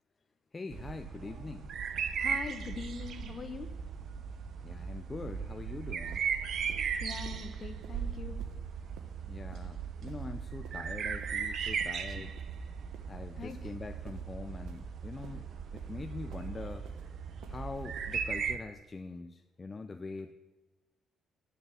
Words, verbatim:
Hey, hi, good evening. Hi, good evening. How are you? Yeah, I'm good. How are you doing? Yeah, I'm great. Thank you. Yeah, you know, I'm so tired. I feel so tired. I just Like, came back from home and, you know, it made me wonder how the culture has changed, you know, the way